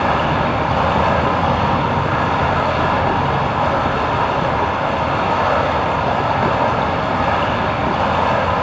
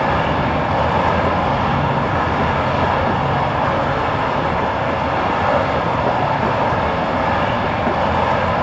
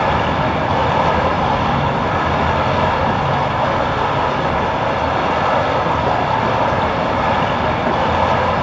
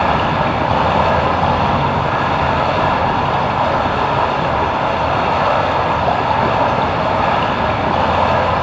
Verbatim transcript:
(no speech)